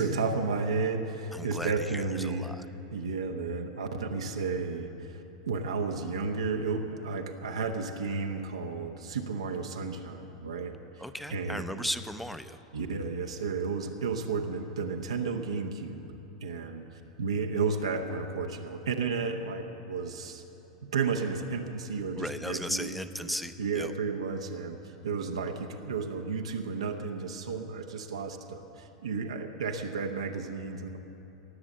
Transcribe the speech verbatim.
Top of my head I'm is glad to hear there's a lot. definitely, yeah, man. I'll definitely say when I was younger, it, like I had this game called Super Mario Sunshine, right? Okay, I remember And Super Mario. yeah, yes, sir. It was it was for the, the Nintendo GameCube, and me. It was back when, of course, you know, internet like was pretty much in its infancy or just Right, I was gonna say barely. infancy. Yeah, Yep. pretty much. And it was like you could, there was no YouTube or nothing. Just so much, just lots of stuff. You I, actually read magazines and